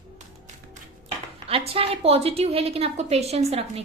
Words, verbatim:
अच्छा है, पॉजिटिव है, लेकिन आपको पेशेंस रखने